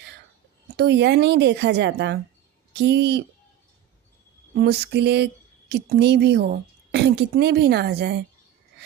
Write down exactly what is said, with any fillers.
तो यह नहीं देखा जाता कि मुश्किलें कितनी भी हो कितनी भी ना आ जाए,